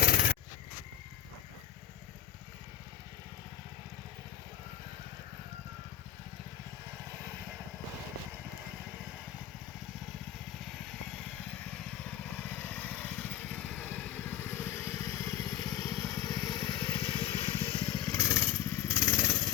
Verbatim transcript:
(no speech)